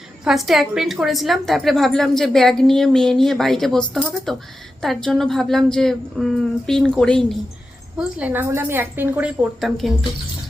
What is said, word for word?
ফার্স্টে এক প্রিন্ট করেছিলাম, তারপরে ভাবলাম যে ব্যাগ নিয়ে মেয়ে নিয়ে বাইকে বসতে হবে, তো তার জন্য ভাবলাম যে পিন করেই নিই, বুঝলে, না হলে আমি এক পিন করেই পরতাম। কিন্তু